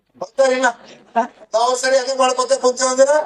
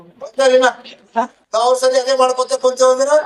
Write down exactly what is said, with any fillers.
ಭಕ್ತರಿನ ನಾವು ಸರಿ ಅದೇ ಮಾಡ್ಕೊತ ಕುಂತೇವಂದಿನ